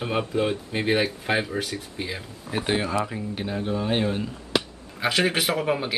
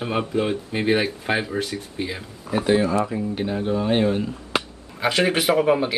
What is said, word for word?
upload maybe like five or six p m Ito yung aking ginagawa ngayon. Actually, gusto ko pa mag